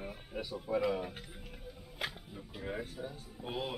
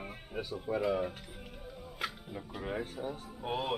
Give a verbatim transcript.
Eso fuera... ¿No correcto? Oh,